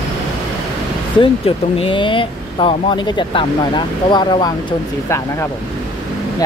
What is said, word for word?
ซึ่งจุดตรงนี้ต่อหม้อนี้ก็จะต่ำหน่อยนะเพราะว่าระวังชนศีรษะนะครับผม